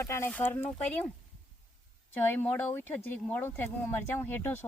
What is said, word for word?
પટાણે ઘરનું કર્યું જય મોડો ઉઠ્યો જરીક મોડું થઈ ગયું અમારે જાઉં હેઠો